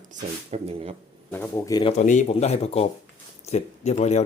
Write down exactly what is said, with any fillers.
ใส่แป๊บหนึ่งนะครับนะครับโอเคนะครับตอนนี้ผมได้ประกอบเสร็จเรียบร้อยแล้ว